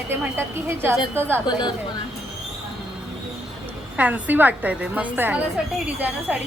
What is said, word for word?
ते म्हणतात की हे जास्त जातं. फॅन्सी वाटतंय ते, मस्त आहे. मला असं वाटतं डिझायनर साडी